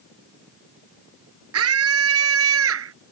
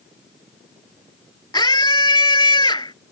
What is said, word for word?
(no speech)